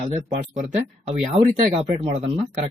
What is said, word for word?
ಯಾವುದೇ ಪಾರ್ಟ್ಸ್ ಬರುತ್ತೆ, ಅವು ಯಾವ ರೀತಿಯಾಗಿ ಆಪರೇಟ್ ಮಾಡೋದನ್ನ ಕರೆಕ್ಟ್